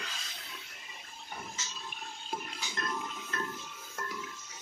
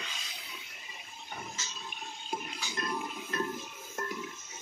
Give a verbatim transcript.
(no speech)